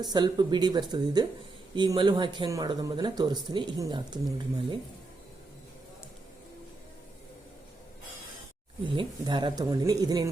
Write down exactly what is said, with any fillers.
ಸ್ವಲ್ಪ ಬಿಡಿ ಬರ್ತದೆ ಇದು. ಈಗ ಮಲು ಹಾಕಿ ಹೆಂಗೆ ಮಾಡೋದು ಎಂಬುದನ್ನು ತೋರಿಸ್ತೀನಿ. ಹಿಂಗೆ ಆಗ್ತದೆ ನೋಡ್ರಿ ಮಾಲೆ. ಇಲ್ಲಿ ದಾರ ತಗೊಂಡಿನಿ, ಇದನ್ನೇನು